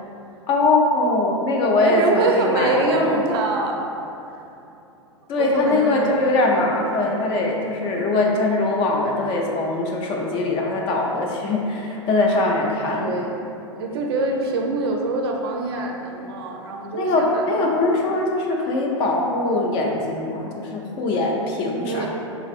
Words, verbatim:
哦，那个我也是没用它。对，它那个就有点麻烦，它得就是如果像这种网文，都得从就手机里让它导过去，再在上面看。对，就觉得屏幕有时候有点晃眼的嘛，然后那个那个不是说就是可以保护眼睛吗？就是护眼屏啥。